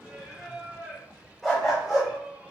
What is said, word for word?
(no speech)